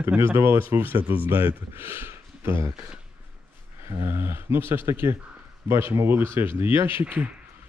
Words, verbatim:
Мені здавалось, ви все тут знаєте. Так. Ну, все ж таки, бачимо величезні ящики.